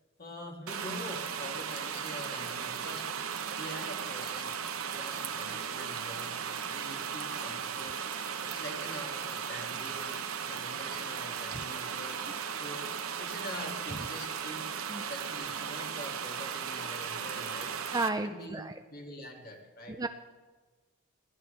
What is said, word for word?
Uh, we don't know all the fantasy or anything, but we have a person who has some chemistry with them. We feel comfortable. It's like in our family, the members in our family member. So it's in our closest thing that we want our property to be in our own, right? Right, And we will right. we will add that, right?